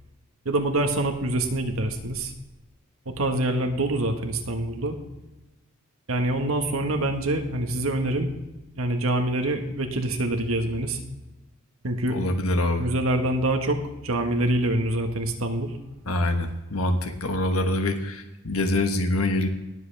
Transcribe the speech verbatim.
Ya da Modern Sanat Müzesi'ne gidersiniz. O tarz yerler dolu zaten İstanbul'da. Yani ondan sonra bence hani size önerim yani camileri ve kiliseleri gezmeniz. Çünkü Olabilir abi. müzelerden daha çok camileriyle ünlü zaten İstanbul. Aynen. Mantıklı. Oralarda bir gezeriz gibi geliyor.